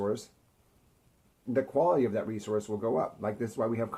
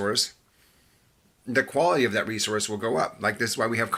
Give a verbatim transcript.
The quality of that resource will go up. Like, this is why we have